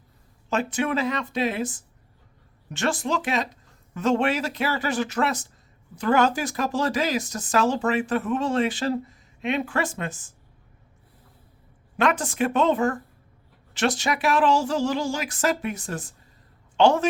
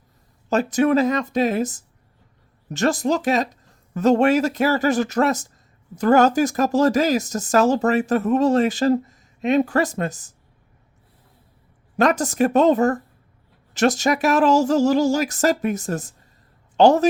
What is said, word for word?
like two and a half days. Just look at the way the characters are dressed throughout these couple of days to celebrate the Whobilation and Christmas. Not to skip over, just check out all the little, like, set pieces. All the